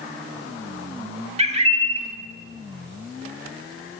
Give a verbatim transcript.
(no speech)